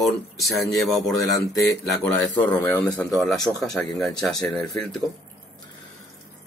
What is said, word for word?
Se han llevado por delante la cola de zorro. Mira dónde están todas las hojas, aquí enganchadas en el filtro.